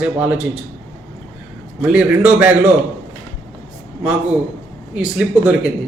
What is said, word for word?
సేపు ఆలోచించాం. మళ్ళీ రెండో బ్యాగ్లో మాకు ఈ స్లిప్ దొరికింది.